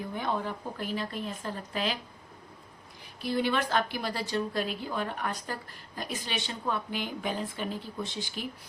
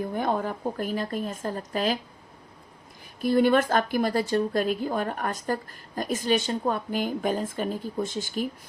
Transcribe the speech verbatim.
हुए और आपको कहीं ना कहीं ऐसा लगता है कि यूनिवर्स आपकी मदद जरूर करेगी और आज तक इस रिलेशन को आपने बैलेंस करने की कोशिश की,